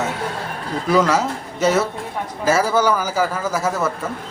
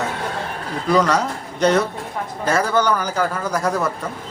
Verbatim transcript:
উঠলো না, যাই হোক দেখাতে পারলাম, নাহলে কারখানাটা দেখাতে পারতাম।